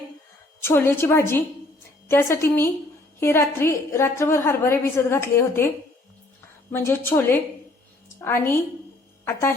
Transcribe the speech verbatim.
छोलेची भाजी, त्यासाठी मी हे रात्री रात्रभर हरभरे भिजत घातले होते, म्हणजे छोले. आणि आता